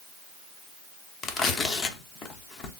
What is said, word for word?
(no speech)